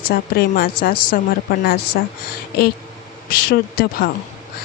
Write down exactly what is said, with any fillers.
चा प्रेमाचा समर्पणाचा एक शुद्ध भाव